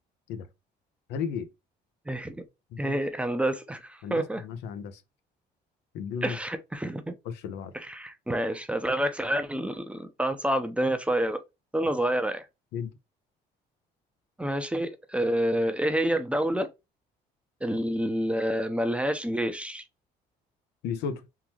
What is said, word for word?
إيه ده؟ خريج إيه؟ أنت إيه هندسة. هندسة، ماشي هندسة. اديله. خش اللي بعده. ماشي، هسألك سؤال. طبعا صعب الدنيا شوية بقى، سنة صغيرة يعني. جدا. ماشي. اه ايه هي الدولة اللي ملهاش جيش؟ ليسوتو.